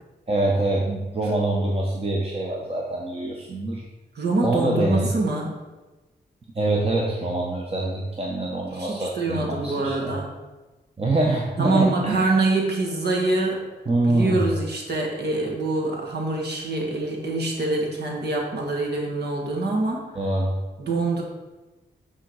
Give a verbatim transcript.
Evet, evet. Roma dondurması diye bir şey var zaten duyuyorsundur. Roma Onu da dondurması denedim. mı? Evet, evet. Roma'nın özel kendine Hiç dondurması duymadım bu ürünlenmiş yani. arada. Tamam, makarnayı, pizzayı Hmm. biliyoruz işte, e, bu hamur işi el, el işleri kendi yapmalarıyla ünlü olduğunu, ama Doğru. dondur